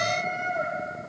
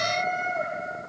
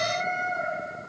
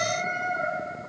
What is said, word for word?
(no speech)